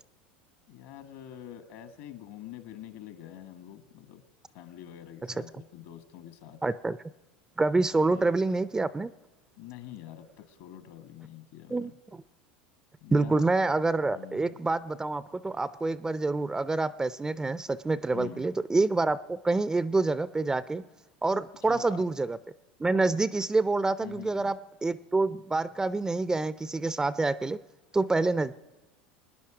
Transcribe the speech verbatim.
यार ऐसे ही घूमने फिरने के लिए गए हैं हम लोग, मतलब फैमिली वगैरह के अच्छा साथ अच्छा या फिर दोस्तों के साथ। अच्छा अच्छा। कभी सोलो यही ट्रेवलिंग नहीं किया आपने? नहीं यार, अब तक सोलो ट्रैवलिंग नहीं किया मैंने। बिल्कुल। मैं मैं अगर हम्म, एक बात बताऊं आपको, तो आपको एक बार जरूर, अगर आप पैशनेट हैं सच में ट्रेवल के हम्म, लिए, तो एक बार आपको कहीं एक दो जगह पे जाके, और थोड़ा सा ठीक है। दूर जगह पे, मैं नजदीक इसलिए बोल रहा था क्योंकि हम्म, अगर आप एक दो बार का भी नहीं गए हैं किसी के साथ या अकेले, तो पहले